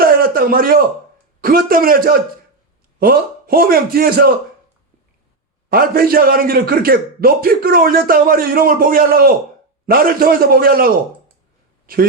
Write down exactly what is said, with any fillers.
해놨다고 말이요. 그것 때문에 저 어? 호명 뒤에서 알펜시아 가는 길을 그렇게 높이 끌어올렸다고 말이요. 이놈을 보게 하려고. 나를 통해서 보게 하려고.